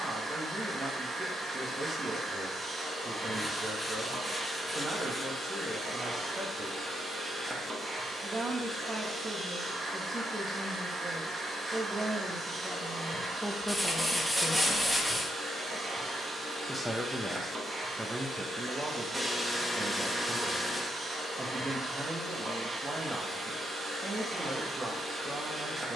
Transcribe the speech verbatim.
Down this five figure, the people is in his way. So glad with the seven. So purple with the station. This higher than that, covering tip in the wobble plate. And that purple. As you begin turning it away, flying off of it. And you can let it drop, dry on its